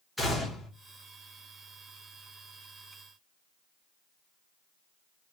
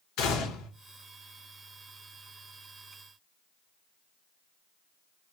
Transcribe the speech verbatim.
(no speech)